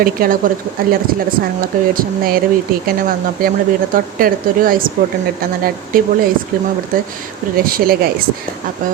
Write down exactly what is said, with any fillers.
പഠിക്കാനുള്ള കുറച്ച് അല്ലറ ചില്ലറ സാധനങ്ങളൊക്കെ മേടിച്ച് നേരെ വീട്ടിലേക്ക് തന്നെ വന്നു. അപ്പോൾ നമ്മൾ വീടിന് തൊട്ടടുത്തൊരു ഐസ് സ്പോട്ട് ഉണ്ട് കേട്ടോ. നല്ല അടിപൊളി ഐസ്ക്രീം ഇവിടുത്തെ ഒരു രക്ഷയിലെ ഗൈസ്. അപ്പോൾ